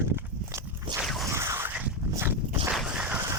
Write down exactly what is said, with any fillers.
(no speech)